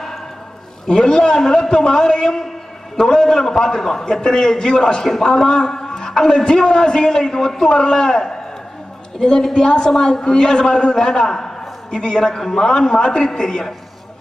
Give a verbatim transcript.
எல்லா நிலத்து மாறையும் இந்த உலகத்தில் நம்ம பார்த்திருக்கோம். எத்தனை ஜீவராசிகள். ஆமா, அந்த ஜீவராசிகள் இது ஒத்து வரல, இதுதான் வித்தியாசமா இருக்கு. வித்தியாசமா இருக்குது வேண்டாம், இது எனக்கு மான் மாதிரி தெரியல.